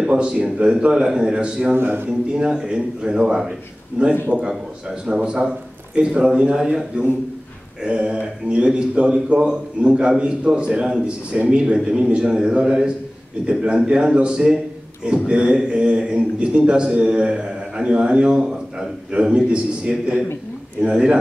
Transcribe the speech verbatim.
por ciento de toda la generación argentina en renovables. No es poca cosa, es una cosa extraordinaria de un eh, nivel histórico nunca visto. Serán dieciséis mil, veinte mil millones de dólares este, planteándose este, eh, en distintas eh, año a año hasta el dos mil diecisiete en adelante.